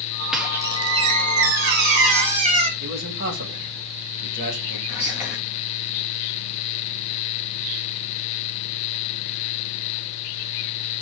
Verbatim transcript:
It was impossible. It just impossible.